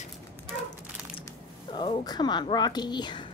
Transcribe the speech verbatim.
Oh, come on, Rocky.